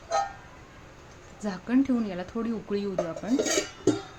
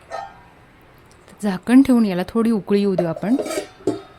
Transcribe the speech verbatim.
झाकण ठेवून याला थोडी उकळी येऊ देऊ आपण.